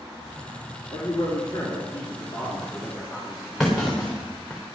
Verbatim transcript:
Everywhere we turn, Jesus is on, whatever happens to be happening.